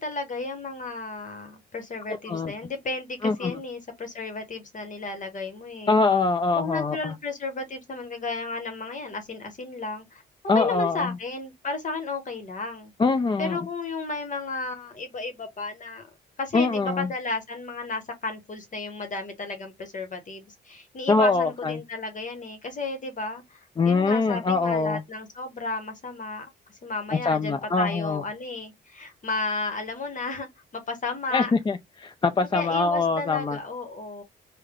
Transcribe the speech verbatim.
talaga yang mga preservatives na Mm. yan, depende kasi yan, Mm. eh, sa preservatives na nilalagay mo, eh. Oo, Kung natural oo. preservatives naman kagaya nga ng mga yan, asin-asin lang, okey naman Oo. sa'kin, para sa'kin okey lang. Pero Mhm. kung yung may mga iba-iba pa na kasi 'di ba Mm. kadalasan mga nasa canned foods na yung madami talagang preservatives, Oo, iniiwasan ko din okey. talaga yan, eh. Kasi 'di ba, yun nga Hmm, sabi nga lahat oo. ng sobra masama, kasi mamaya diyan Masama, pa tayo oo. ano, eh, ma alam mo na, mapasama. Kaya Mapasama, iwas oo, tama. talaga, oo.